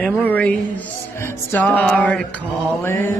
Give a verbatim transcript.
Memories start calling.